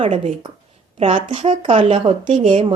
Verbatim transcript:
ಮಾಡಬೇಕು. ಪ್ರಾತಃ ಕಾಲ ಹೊತ್ತಿಗೆ